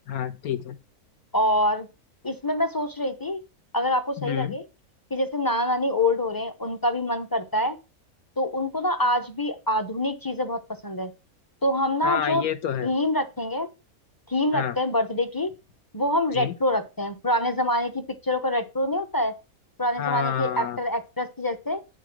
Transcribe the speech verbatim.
हाँ ठीक है। और इसमें मैं सोच रही थी, अगर आपको सही हम्म। लगे, कि जैसे नाना नानी ओल्ड हो रहे हैं, उनका भी मन करता है, तो उनको ना आज भी आधुनिक चीजें बहुत पसंद है। तो हम ना हाँ जो ये तो है। थीम रखेंगे, थीम रखते हाँ हैं बर्थडे की, वो हम जी। रेट्रो रखते हैं। पुराने जमाने की पिक्चरों का रेट्रो नहीं होता है, पुराने जमाने के हाँ एक्टर एक्ट्रेस की जैसे,